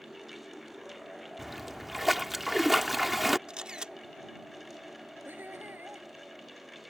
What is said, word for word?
(no speech)